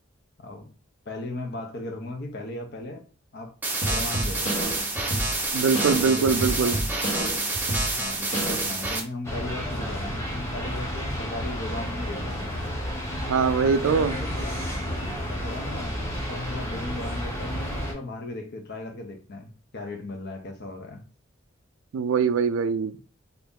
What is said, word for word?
अब पहले ही मैं बात करके रहूंगा कि पहले या पहले आप एडवांस दे दो। बिल्कुल बिल्कुल बिल्कुल। हाँ तो फिर वही ना, क्योंकि हम पहली बार में जा रहे हैं ना, हम पहले जैसे शुरुआत में दो बार नहीं दे पाएंगे। हाँ वही तो। तो है ना, तो फिर पहली बार में तो हम थोड़ा बाहर भी देखते ट्राई करके देखते हैं क्या रेट मिल रहा है, कैसा हो रहा है। वही वही वही।